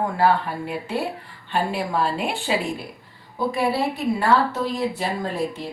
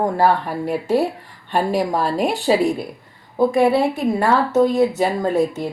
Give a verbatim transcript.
ना हन्यते हन्यमाने शरीरे। वो कह रहे हैं कि ना तो ये जन्म लेती है,